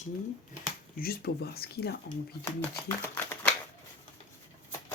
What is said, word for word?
juste pour voir ce qu'il a envie de nous dire.